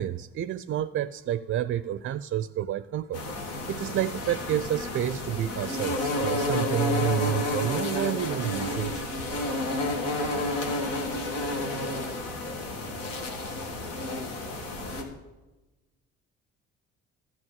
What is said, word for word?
Even small pets like rabbit or hamsters provide comfort. It is like a pet gives us space to be ourselves, uh, something humans rarely do.